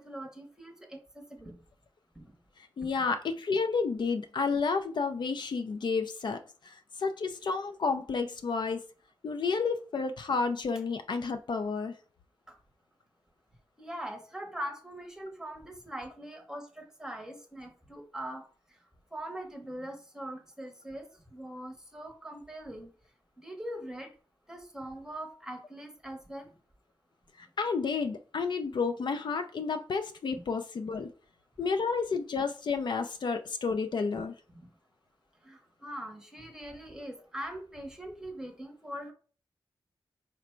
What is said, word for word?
mythology feels so accessible. Yeah, it really did. I love the way she gave us such a strong, complex voice. You really felt her journey and her power. Yes, her transformation from the slightly ostracized nymph to a formidable success was so compelling. Did you read the Song of Achilles as well? I did, and it broke my heart in the best way possible. Mira is just a master storyteller. Ah, she really is. I'm patiently waiting for